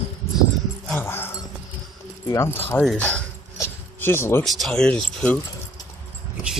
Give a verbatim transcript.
Oh, dude, I'm tired. She just looks tired as poop.